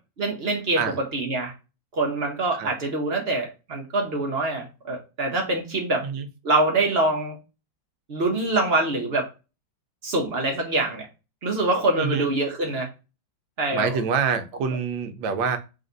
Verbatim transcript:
เล่น เล่นเกมปกอา ติเนี่ย คนมันก็อครับ าจจะดูนะ แต่มันก็ดูน้อยอะ เอ่อ แต่ถ้าเป็นคลิปแบบอือฮึ เราได้ลองลุ้นรางวัล หรือแบบสุ่มอะไรสักอย่างเนี่ย รู้สึกว่าคนอมัืนมอฮาึ ดูเยอะขึ้นนะ ใช่คหมรับายผม ถึงว่า คุณแบบว่า